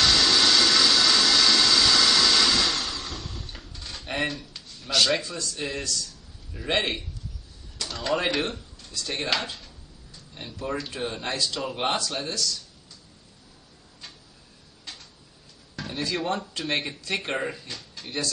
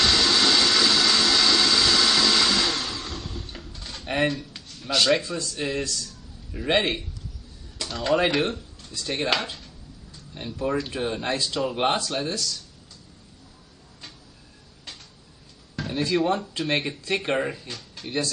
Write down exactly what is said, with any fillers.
And my breakfast is ready. Now all I do is take it out and pour it into a nice tall glass like this. And if you want to make it thicker, you just